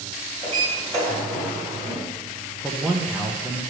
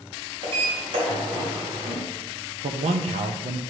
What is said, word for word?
But one cow when